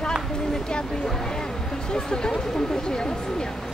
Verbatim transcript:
Правда, не накидує. Все, що там, там